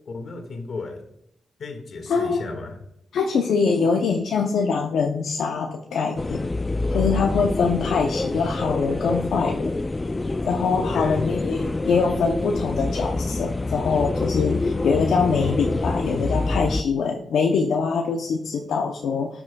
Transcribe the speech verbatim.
我没有听过哎，可以解释一下它吗？它其实也有点像是狼人杀的概念，就是它会分派系，有好人跟坏人，然后好人也也也有分不同的角色，然后就是有一个叫梅里吧，有一个叫派西文。梅里的话，他就是知道说